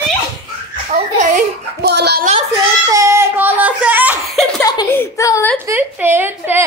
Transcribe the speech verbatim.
Ok, buonanotte, buonanotte, buonanotte.